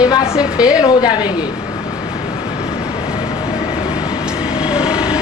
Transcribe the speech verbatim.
सेवा से फेल हो जाएंगे।